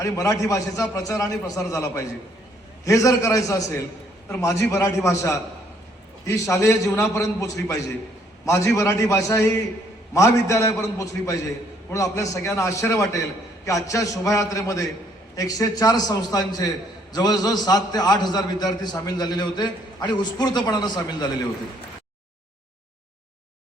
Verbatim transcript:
आणि मराठी भाषेचा प्रचार आणि प्रसार झाला पाहिजे. हे जर करायचं असेल तर माझी मराठी भाषा ही शालेय जीवनापर्यंत पोहोचली पाहिजे. माझी मराठी भाषा ही महाविद्यालयापर्यंत पोहोचली पाहिजे. म्हणून आपल्या सगळ्यांना आश्चर्य वाटेल की आजच्या शोभायात्रेमध्ये एकशे चार संस्थांचे जवळजवळ सात ते आठ हजार विद्यार्थी सामील झालेले होते आणि उत्स्फूर्तपणानं सामील झालेले होते.